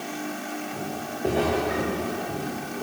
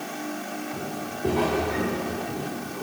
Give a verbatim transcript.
(no speech)